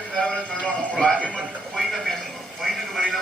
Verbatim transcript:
சொல்லணும். ஒரு ஆர்குமெண்ட் போயிட்டு பேசணும். போயிட்டு